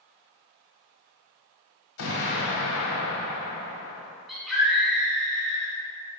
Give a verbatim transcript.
(no speech)